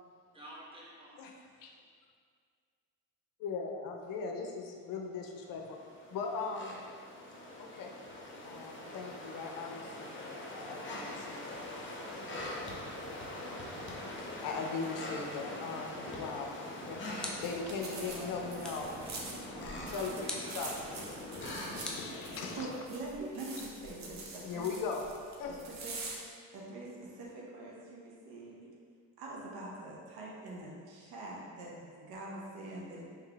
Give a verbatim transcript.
Yeah, uh, yeah, this is really disrespectful. But um, okay. Uh, thank you. I, I, I didn't see that. Um, wow. They can't even help me out. So let's stop. Here we go. The three specific words you received. I was about to type in the chat that God was saying that